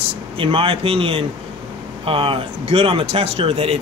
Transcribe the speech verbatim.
in my opinion, uh, good on the tester that it